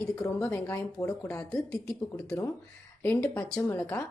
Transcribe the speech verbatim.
இதுக்கு ரொம்ப வெங்காயம் போடக்கூடாது, தித்திப்பு கொடுத்துரும். ரெண்டு பச்சை மிளகாய்,